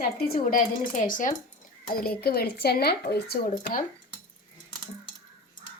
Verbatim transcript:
ചട്ടി ചൂടായതിനു ശേഷം അതിലേക്ക് വെളിച്ചെണ്ണ ഒഴിച്ചു കൊടുക്കാം.